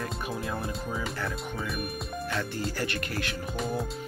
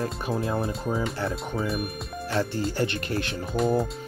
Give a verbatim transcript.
Coney Island Aquarium at Aquarium at the Education Hall.